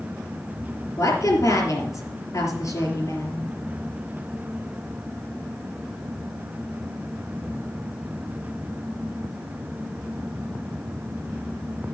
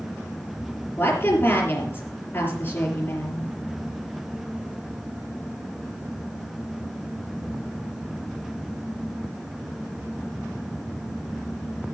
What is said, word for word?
What companions? Asked the Shaggy Man.